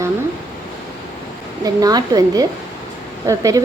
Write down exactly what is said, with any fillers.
இந்த நாட் வந்து பெரு